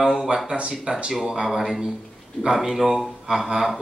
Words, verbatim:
Watashi tachi o awaremi, kami no haha